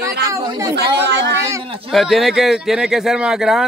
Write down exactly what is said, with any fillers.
Tiene que, tiene que ser más grande.